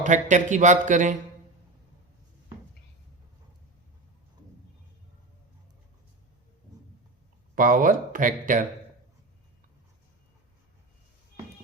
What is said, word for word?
factor की बात करें पावर फैक्टर